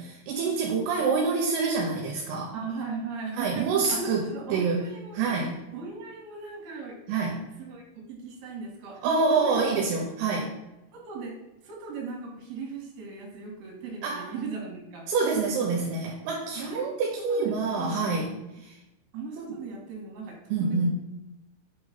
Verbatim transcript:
いちにちごかいお祈りするじゃないですか。あ、はいはい。はい、モスクっていう。はい。お祈りもなんか、はい。すごいお聞きしたいんですか。ああ、いいですよ。はい。外で、外でなんかひれ伏してるやつよくテレビで見るじゃないですか。そうですね、そうですね。まあ、基本的には、はい。あの外でやってるの、なんか特別